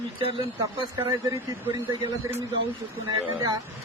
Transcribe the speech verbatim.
विचारलं तपास करायला जरी तिथपर्यंत गेला तरी मी जाऊ शकतो नाही.